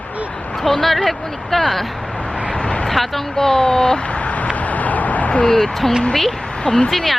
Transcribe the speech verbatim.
전화를 해보니까 자전거 그 정비? 검진이